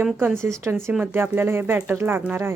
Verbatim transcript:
कन्सिस्टन्सीमध्ये आपल्याला हे बॅटर लागणार आहे.